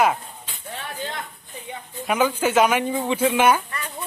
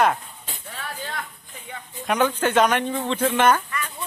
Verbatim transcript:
खान्थाल फिथाइ जानायनिबो बोथोर ना